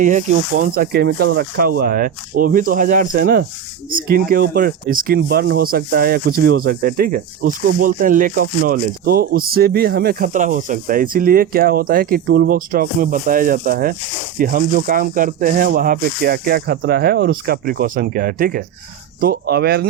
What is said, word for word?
है कि वो कौन सा केमिकल रखा हुआ है, वो भी तो हजार्ड्स है ना। स्किन के ऊपर स्किन बर्न हो सकता है या कुछ भी हो सकता है, ठीक है। उसको बोलते हैं लेक ऑफ नॉलेज, तो उससे भी हमें खतरा हो सकता है। इसीलिए क्या होता है कि टूल बॉक्स टॉक में बताया जाता है कि हम जो काम करते हैं वहाँ पे क्या क्या खतरा है और उसका प्रिकॉशन क्या है, ठीक है। तो अवेयरनेस